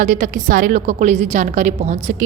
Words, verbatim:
ਦੇ ਤੱਕ ਕਿ ਸਾਰੇ ਲੋਕਾਂ ਕੋਲ ਇਸ ਦੀ ਜਾਣਕਾਰੀ ਪਹੁੰਚ ਸਕੇ।